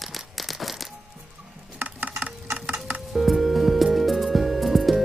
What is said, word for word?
(no speech)